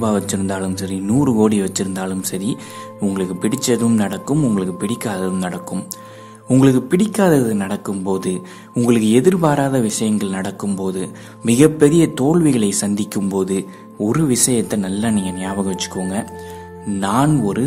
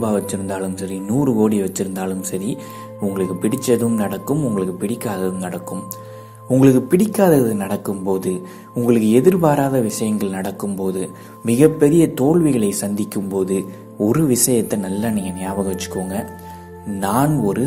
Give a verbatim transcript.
வச்சிருந்தாலும் சரி, நூறு கோடி வச்சிருந்தாலும் சரி, உங்களுக்கு பிடிச்சதும் நடக்கும், உங்களுக்கு பிடிக்காததும் நடக்கும். உங்களுக்கு பிடிக்காதது நடக்கும்போது, உங்களுக்கு எதிர்பாராத விஷயங்கள் நடக்கும்போது, மிகப்பெரிய தோல்விகளை சந்திக்கும் போது ஒரு விஷயத்தை நல்லா நீங்க ஞாபகம் வச்சுக்கோங்க. நான் ஒரு